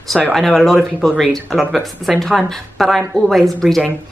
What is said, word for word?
So I know a lot of people read a lot of books at the same time, but I'm always reading